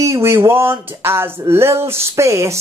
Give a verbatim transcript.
We want as little space